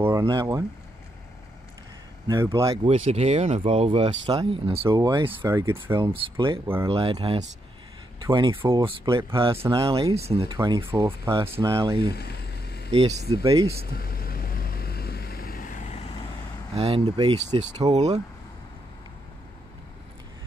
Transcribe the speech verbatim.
On that one. No Black Wizard here and a Volvo Estate, and as always very good film split where a lad has twenty-four split personalities and the twenty-fourth personality is the Beast, and the Beast is taller.